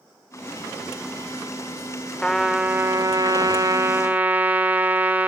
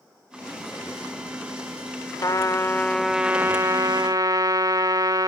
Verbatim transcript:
(no speech)